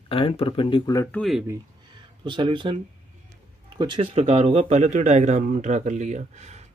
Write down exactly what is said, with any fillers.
and perpendicular to A B। तो solution कुछ इस प्रकार होगा। पहले तो डायग्राम ड्रा कर लिया,